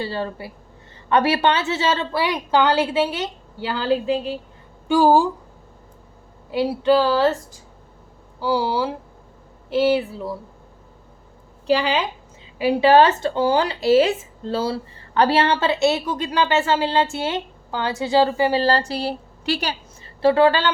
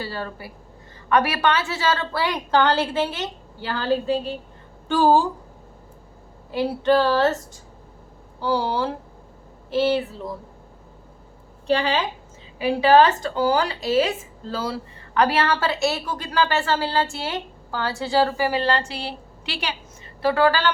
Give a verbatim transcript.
हजार रुपये। अब ये पाँच हजार रुपये कहाँ लिख देंगे, यहाँ लिख देंगे। To interest on as loan, क्या है, इंटरेस्ट ऑन एज लोन। अब यहाँ पर ए को कितना पैसा मिलना चाहिए, पाँच हजार रुपये मिलना चाहिए, ठीक है। तो टोटल